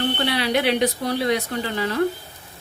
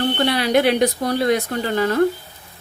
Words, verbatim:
తురుముకున్నానండి, రెండు స్పూన్లు వేసుకుంటున్నాను.